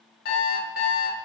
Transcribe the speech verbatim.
(no speech)